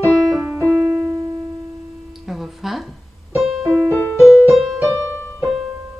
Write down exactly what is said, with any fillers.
Eu vou Fá.